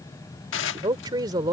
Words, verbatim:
The oak trees alone